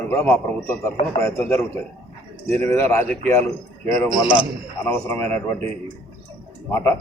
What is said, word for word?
కూడా మా ప్రభుత్వం తరఫున ప్రయత్నం జరుగుతుంది. దీని మీద రాజకీయాలు చేయడం వల్ల అనవసరమైనటువంటి మాట